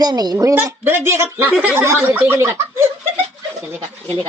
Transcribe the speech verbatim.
Ten nih, gue ini. Bener dia kan. Nah, ikan ikan ikan ikan. Ikan ikan ikan.